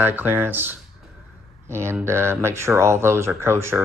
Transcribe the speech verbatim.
clearance and uh, make sure all those are kosher.